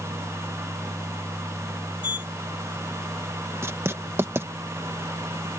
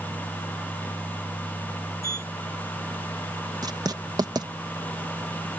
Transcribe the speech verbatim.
(no speech)